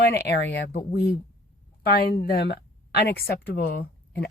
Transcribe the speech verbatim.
an area, but we find them unacceptable